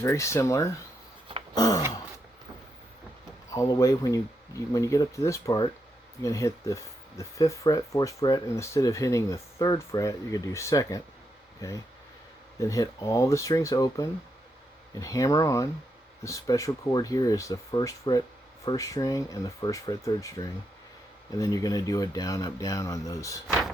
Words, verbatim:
very similar. All the way when you, you when you get up to this part, you're going to hit the the fifth fret, fourth fret, and instead of hitting the third fret, you're going to do second. Okay. Then hit all the strings open and hammer on. The special chord here is the first fret, first string, and the first fret, third string, and then you're going to do a down, up, down on those